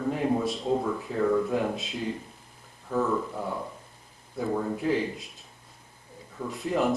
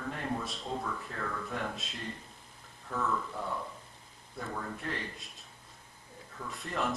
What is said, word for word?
Her name was Overcare then. She, her, uh, they were engaged. Her fiance